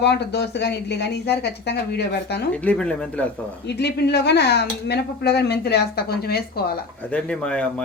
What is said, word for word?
బాగుంటుంది దోశ కానీ ఇడ్లీ కానీ. ఈసారి ఖచ్చితంగా వీడియో పెడతాను. ఇడ్లీ పిండిలో మెంతులు వేస్తావా? ఇడ్లీ పిండిలో కానీ మినపప్పులో కానీ మెంతులు వేస్తా, కొంచెం వేసుకోవాలా. అదండి మా